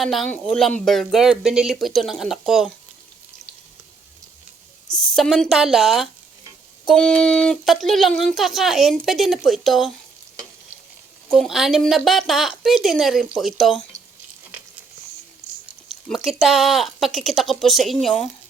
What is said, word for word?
ng ulam burger. Binili po ito ng anak ko. Samantala, kung tatlo lang ang kakain, pwede na po ito. Kung anim na bata, pwede na rin po ito. Makita, pakikita ko po sa inyo